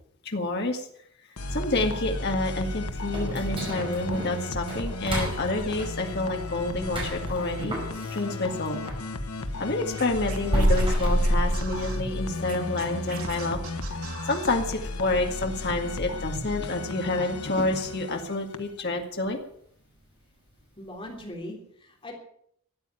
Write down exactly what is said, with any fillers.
Chores. Some days I can, uh, I can clean an entire room without stopping, and other days I feel like folding one shirt already drains my soul. I've been experimenting with doing small tasks immediately instead of letting them pile up. Sometimes it works, sometimes it doesn't. Uh, do you have any chores you absolutely dread doing? Laundry. I